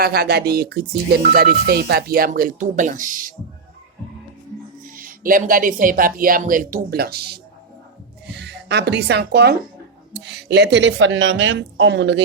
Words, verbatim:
pas regarder écrit, l'aime regarder feuille papier amrel tout blanche. L'aime regarder feuille papier amrel tout blanche. En plus encore, les téléphones non même on